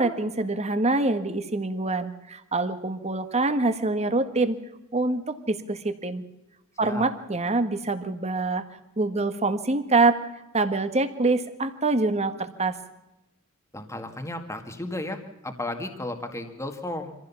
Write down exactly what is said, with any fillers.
Rating sederhana yang diisi mingguan, lalu kumpulkan hasilnya rutin untuk diskusi tim. Siap. Formatnya bisa berubah Google Form singkat, tabel checklist, atau jurnal kertas. Langkah-langkahnya praktis juga ya, apalagi kalau pakai Google Form.